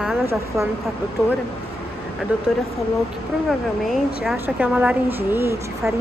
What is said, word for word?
Ela já falando com a doutora, a doutora falou que provavelmente acha que é uma laringite, faringite.